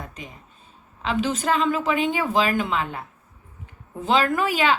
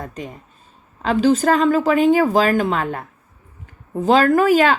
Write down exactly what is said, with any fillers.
जाते हैं। अब दूसरा हम लोग पढ़ेंगे वर्णमाला। वर्णों या